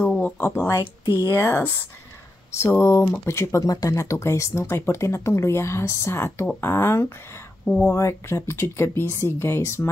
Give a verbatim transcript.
So, walk up like this. So, magpadyo pagmata na to guys, no? Kay porti na tong luyahas sa ato ang work. Grabe jud ka busy guys.